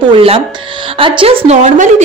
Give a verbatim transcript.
পড়লাম। আর just normally